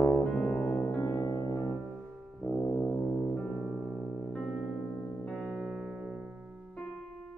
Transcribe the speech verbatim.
(no speech)